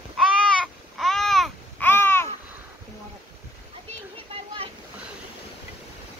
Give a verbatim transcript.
(no speech)